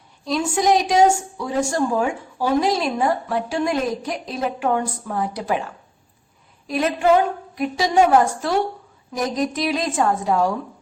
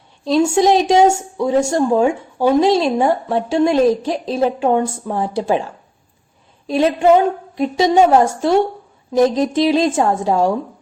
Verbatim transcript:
Insulators ഉരസുമ്പോൾ ഒന്നിൽ നിന്ന് മറ്റൊന്നിലേക്ക് ഇലക്ട്രോൺസ് മാറ്റപ്പെടാം. ഇലക്ട്രോൺ കിട്ടുന്ന വസ്തു നെഗറ്റീവ്ലി ചാർജ്ഡ് ആവും.